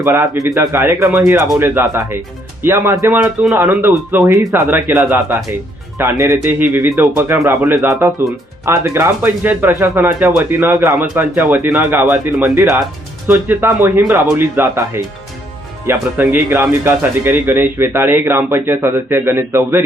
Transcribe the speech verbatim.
भरात विविध कार्यक्रमही राबवले जात आहे। या माध्यमातून आनंद उत्सवही साजरा केला जात आहे। ठाणे येथेही विविध उपक्रम राबवले जात असून आज ग्रामपंचायत प्रशासनाच्या वतीनं ग्रामस्थांच्या वतीनं गावातील मंदिरात स्वच्छता मोहीम राबवली जात आहे। या प्रसंगी ग्रामविकास अधिकारी गणेश वेताळे, ग्रामपंचायत सदस्य गणेश चौधरी